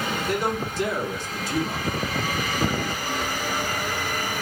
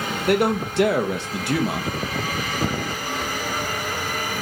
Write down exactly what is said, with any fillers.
They don't dare arrest the Duma.